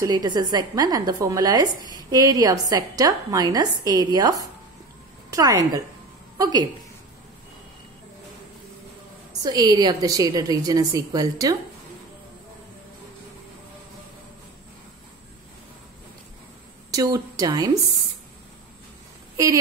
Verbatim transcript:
It is a segment and the formula is area of sector minus area of triangle. Okay. So area of the shaded region is equal to two times area